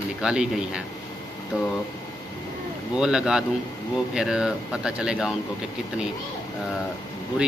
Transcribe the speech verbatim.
निकाली गई हैं तो वो लगा दूं, वो फिर पता चलेगा उनको कि कितनी आ, बुरी